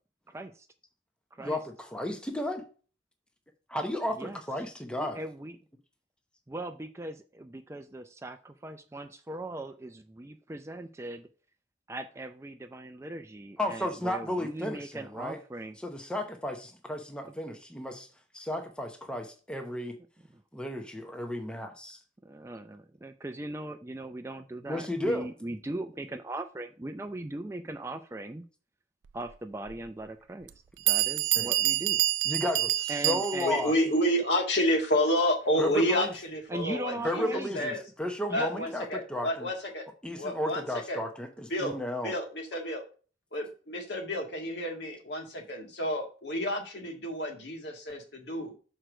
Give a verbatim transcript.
Christ. Christ. You offer Christ to God? How do you offer yes. Christ to God? And we, well, because because the sacrifice once for all is represented at every divine liturgy. Oh, and so it's not really finished, then, right? Offering. So the sacrifice, Christ is not finished. You must sacrifice Christ every liturgy or every mass. Because uh, you know, you know, we don't do that. Yes, you do. We, we do make an offering. We no, we do make an offering of the body and blood of Christ. That is what we do. You guys are and, so and wrong. We, we we actually follow. Oh, we actually follow. And you don't know what believes official uh, Roman Catholic doctrine, one second. Eastern one, Orthodox one doctrine is Bill, now. Bill, Mister Bill, well, Mister Bill, can you hear me? One second. So we actually do what Jesus says to do.